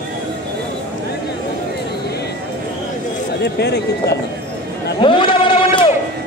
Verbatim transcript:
అదే పేరు ఎక్కించాలి. మూడవ రౌండ్